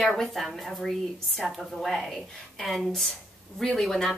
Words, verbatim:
there with them every step of the way. And really, when that